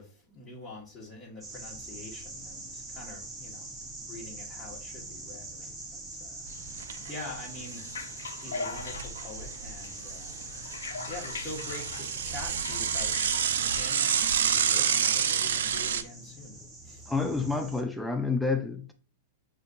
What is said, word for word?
nuances in the pronunciation and kind of, you know, reading it how it should be read, right? But uh, yeah, I mean, he's a wonderful poet, and uh, yeah, it was so great to chat to you about him and his work, and I hope that we can do it again soon. Oh, it was my pleasure. I'm indebted.